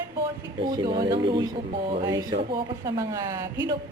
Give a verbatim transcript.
Po, si Kudo, ng role ko po ay isa po ako sa mga